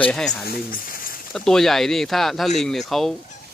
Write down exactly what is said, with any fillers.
เคยให้อาหารลิงถ้าตัวใหญ่นี่ถ้าถ้าลิงเนี่ยเขา